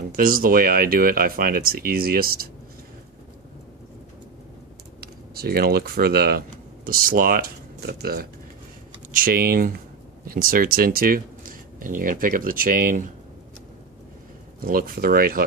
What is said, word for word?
This is the way I do it. I find it's the easiest. So you're going to look for the, the slot that the chain inserts into, and you're going to pick up the chain and look for the right hook.